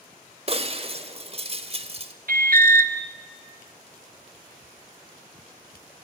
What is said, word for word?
(no speech)